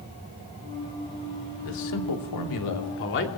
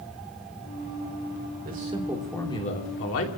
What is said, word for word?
The simple formula of politeness